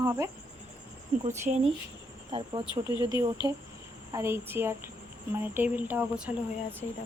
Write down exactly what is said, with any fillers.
হবে, গুছিয়ে নিই, তারপর ছোটো যদি ওঠে। আর এই চেয়ার মানে টেবিলটা অগোছালো হয়ে আছে।